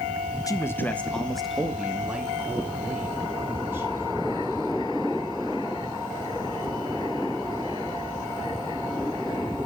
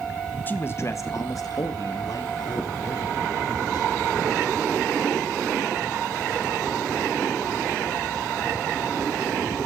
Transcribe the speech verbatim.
She was dressed almost wholly in light gold clothing.